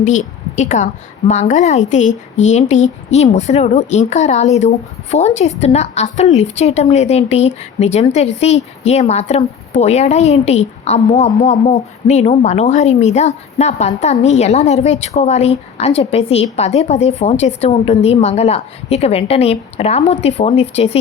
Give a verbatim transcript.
ఉంది. ఇక మంగళ అయితే ఏంటి ఈ ముసలోడు ఇంకా రాలేదు, ఫోన్ చేస్తున్నా అస్సలు లిఫ్ట్ చేయటం లేదేంటి, నిజం తెలిసి ఏమాత్రం పోయాడా ఏంటి, అమ్మో అమ్మో అమ్మో నేను మనోహరి మీద నా పంతాన్ని ఎలా నెరవేర్చుకోవాలి అని చెప్పేసి పదే పదే ఫోన్ చేస్తూ ఉంటుంది మంగళ. ఇక వెంటనే రామ్మూర్తి ఫోన్ లిఫ్ట్ చేసి